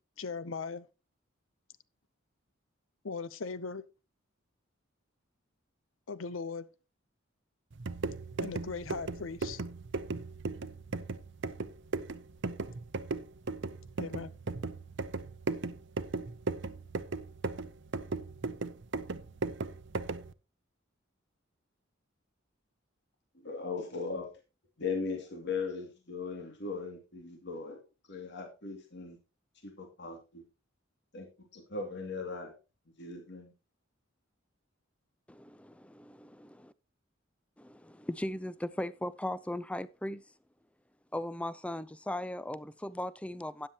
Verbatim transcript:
Jeremiah. For the favor of the Lord and the great high priest. Amen. For their means severely joy and joy in the Lord, great high priest and chief apostle. Thank you for covering their life. In Jesus' name. Jesus, the faithful apostle and high priest, over my son Josiah, over the football team, over my